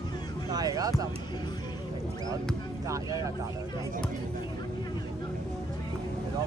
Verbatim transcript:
但係而家就有隔一日隔兩日。